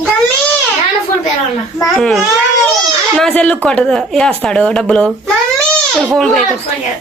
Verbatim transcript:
నా సెల్లు కొట్ట వేస్తాడు డబ్బులు ఫోన్ పే